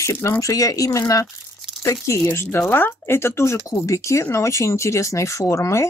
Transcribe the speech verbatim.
потому что я именно такие ждала. Это тоже кубики, но очень интересной формы.